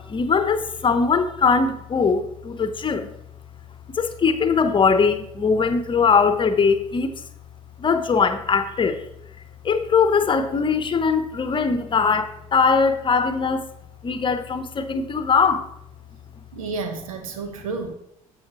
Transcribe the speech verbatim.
even if someone can't go to the gym. Just keeping the body moving throughout the day keeps the joint active, improve the circulation and prevent that tired heaviness we get from sitting too long. Yes, that's so true.